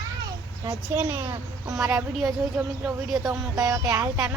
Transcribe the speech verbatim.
છે ને અમારા વિડીયો જોઈજો મિત્રો. વિડીયો તો અમુક એવા કંઈ હાલતા